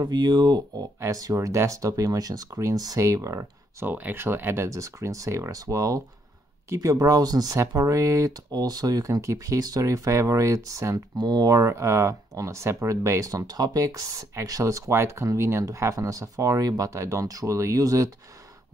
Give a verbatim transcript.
view as your desktop image and screensaver. So actually added the screensaver as well. Keep your browsing separate. Also you can keep history, favorites and more uh, on a separate based on topics. Actually it's quite convenient to have in a Safari, but I don't truly use it.